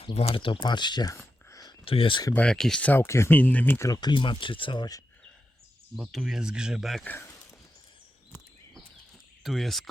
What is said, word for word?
warto, patrzcie, tu jest chyba jakiś całkiem inny mikroklimat czy coś, bo tu jest grzybek, tu jest